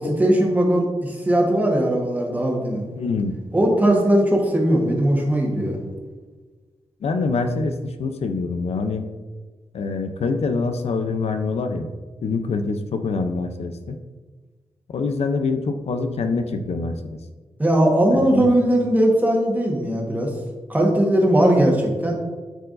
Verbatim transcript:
Station wagon hissiyatı var ya arabalarda Audi'nin. Hmm. O tarzları çok seviyorum. Benim hoşuma gidiyor. Ben de Mercedes'te şunu seviyorum yani e, kaliteden asla ödün vermiyorlar ya. Ürün kalitesi çok önemli Mercedes'te. O yüzden de beni çok fazla kendine çekiyor Mercedes. Ya Alman otomobillerinde hepsi aynı değil mi ya biraz? Kaliteleri var gerçekten.